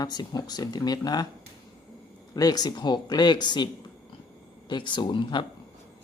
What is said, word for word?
สิบหกเซนติเมตรนะเลขสิบหกเลขสิบเลขศูนย์ครับ